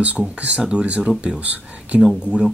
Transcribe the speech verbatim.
dos conquistadores europeus, que inauguram